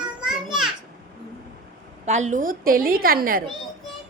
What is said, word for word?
వాళ్ళు తెలియక అన్నారు.